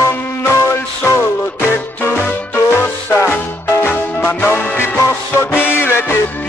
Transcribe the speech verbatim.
Non il solo che tutto sa, ma non vi posso dire che